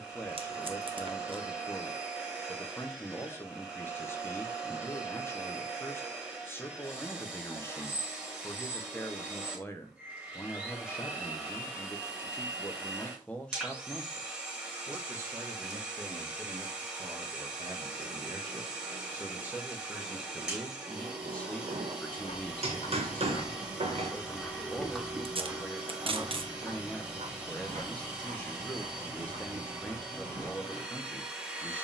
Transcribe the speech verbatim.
Flash to the westbound Belgian forward, but the Frenchman also increased his speed and did actually at first circle around the bigger machine, for his affair was much lighter. Why not have a shot in with him and get to teach what we might call shop master? Work was started the next day on fitting up the pod or cabin in the airship, so that several persons could live, eat, and sleep in it for two weeks if necessary. All this was by way of training out, for as our institution grew, it was expanding to France and all over the country.